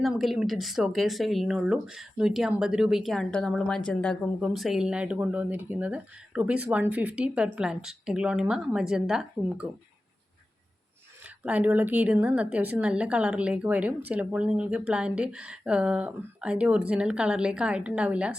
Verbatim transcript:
നമുക്ക് ലിമിറ്റഡ് സ്റ്റോക്കേ സെയിലിനുള്ളൂ. നൂറ്റി അമ്പത് രൂപയ്ക്കാണ് കേട്ടോ നമ്മൾ മജന്ത കുംകും സെയിലിനായിട്ട് കൊണ്ടുവന്നിരിക്കുന്നത്. Rupees one fifty per plant aglaonema magenta kumkum. പ്ലാന്റുകളൊക്കെ ഇരുന്ന് അത്യാവശ്യം നല്ല കളറിലേക്ക് വരും. ചിലപ്പോൾ നിങ്ങൾക്ക് പ്ലാന്റ് അതിൻ്റെ ഒറിജിനൽ കളറിലേക്ക് ആയിട്ടുണ്ടാവില്ല.